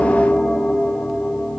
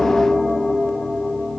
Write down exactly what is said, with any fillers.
(no speech)